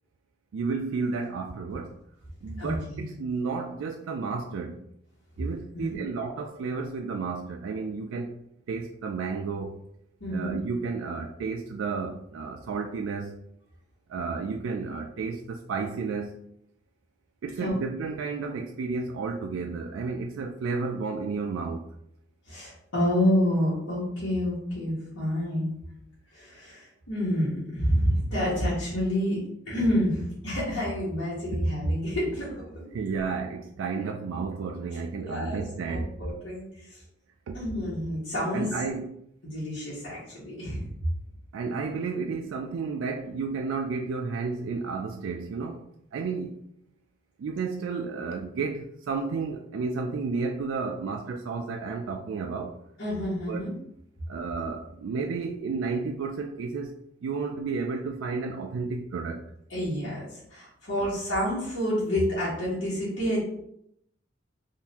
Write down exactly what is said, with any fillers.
You will feel that afterwards. But Okay. it's not just the mustard. You will feel a lot of flavors with the mustard. I mean, you can taste the mango, uh, Mm-hmm. you can uh, taste the uh, saltiness, uh, you can uh, taste the spiciness. It's a Oh, different kind of experience altogether. I mean, it's a flavor bomb in your mouth. oh, okay, okay, fine. Hmm. That's actually, I'm imagining having it now. Yeah, it's kind of mouth watering. I can Yes, mouth understand. watering. Mhm. And Sounds I delicious, actually. and I believe it is something that you cannot get your hands in other states, you know. I mean, you can still uh, get something, I mean, something near to the mustard sauce that I'm talking about, but Mm-hmm. uh, maybe in ninety percent cases, you won't be able to find an authentic product. Yes. For some food with authenticity,